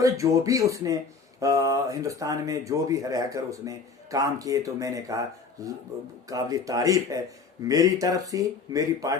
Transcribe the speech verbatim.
जो भी उसने आ, हिंदुस्तान में जो भी रहकर उसने काम किए, तो मैंने कहा काबिल तारीफ है। मेरी तरफ से, मेरी पार्टी